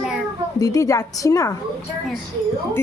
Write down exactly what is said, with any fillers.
দিদি যাচ্ছি না।